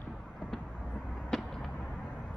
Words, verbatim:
(no speech)